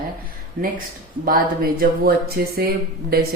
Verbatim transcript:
next बाद में जब वो अच्छे से